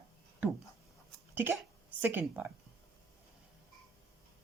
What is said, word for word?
To. ठीक है, second part.